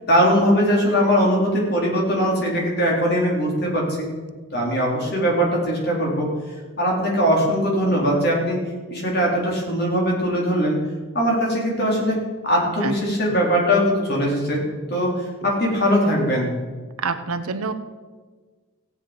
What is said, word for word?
দারুণভাবে যে আসলে আমার অনুভূতির পরিবর্তন হচ্ছে এটা কিন্তু এখনই আমি বুঝতে পারছি। তো আমি অবশ্যই ব্যাপারটা চেষ্টা করব। আর আপনাকে অসংখ্য ধন্যবাদ যে আপনি বিষয়টা এতটা সুন্দরভাবে তুলে ধরলেন। আমার কাছে কিন্তু আসলে আচ্ছা, আত্মবিশ্বাসের ব্যাপারটাও কিন্তু চলে এসেছে। তো আপনি ভালো থাকবেন। আপনার জন্য